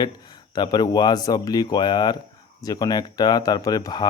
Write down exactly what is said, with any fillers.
তারপরে ওয়াজ oblique war যে কোনো একটা, তারপরে ভা